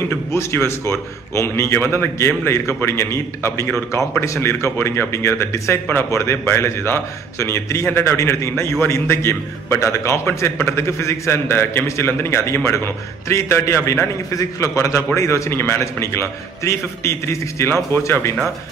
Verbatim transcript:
to boost your score. நீங்க வந்து அந்த கேம்ல இருக்க போறீங்க, நீட் அப்படிங்கிற ஒரு காம்படிஷன்ல இருக்க போறீங்க அப்படிங்கறத டிசைட் பண்ண போறதே பயாலஜி தான். சோ நீங்க three hundred அப்படினு எடுத்தீங்கன்னா you are in the game, but அதை காம்பன்சேட் பண்றதுக்கு பிசிக்ஸ் அண்ட் கெமிஸ்ட்ரியில இருந்து நீங்க அதிகமா எடுக்கணும். three thirty அப்படினா நீங்க பிசிக்ஸ்ல குறைஞ்சா கூட இத வச்சு நீங்க மேனேஜ் பண்ணிக்கலாம். three fifty three sixty எல்லாம் போச்சு அப்படினா